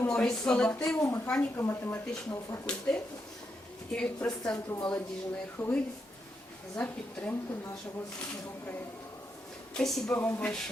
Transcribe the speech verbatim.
Від колективу механіко-математичного факультету і від прес-центру молодіжної хвилі за підтримку нашого освітнього проєкту. Спасибо вам большое.